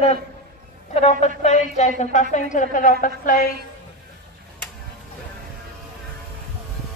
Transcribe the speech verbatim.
The pit office, please. Jason Fussing to the pit office, please.